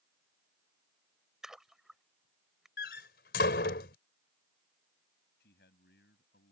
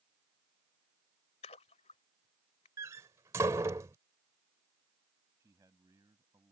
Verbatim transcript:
She had reared a